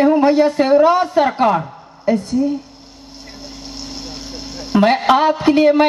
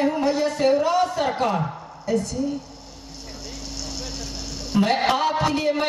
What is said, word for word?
हूँ भैया शिवराज सरकार। ऐसी मैं आपके लिए मैं